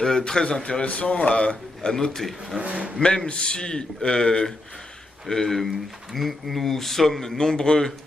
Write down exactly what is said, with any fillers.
euh, très intéressant à, à noter. Hein. Même si euh, euh, nous, nous sommes nombreux